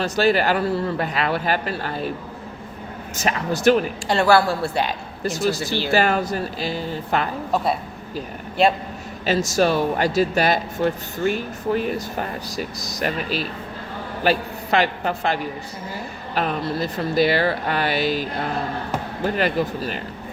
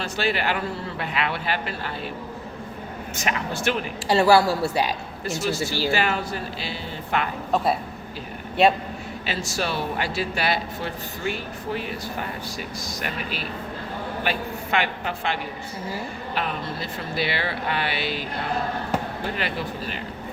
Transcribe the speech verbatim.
Months later, I don't even remember how it happened. I, I was doing it. And around when was that? This was two thousand five. Okay. Yeah. Yep. And so I did that for three, four years, five, six, seven, eight, like five, about five years. Mm-hmm. Um, and then from there, I, um, where did I go from there?